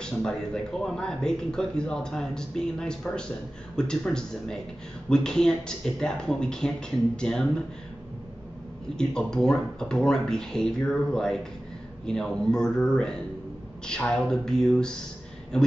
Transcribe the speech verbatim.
Somebody is like, oh, am I baking cookies all the time, just being a nice person? What difference does it make? We can't, at that point, we can't condemn abhorrent, abhorrent behavior like, you know, murder and child abuse.